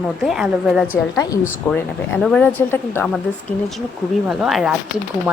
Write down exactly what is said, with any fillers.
মধ্যে অ্যালোভেরা জেলটা ইউজ করে নেবে। অ্যালোভেরা জেলটা কিন্তু আমাদের স্কিনের জন্য খুবই ভালো, আর রাত্রে ঘুমা